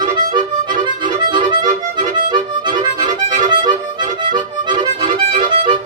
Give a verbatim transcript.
(no speech)